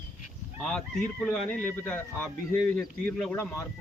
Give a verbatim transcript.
ఆ తీర్పులు కానీ లేకపోతే ఆ బిహేవ్ చేసే తీరులో కూడా మార్పు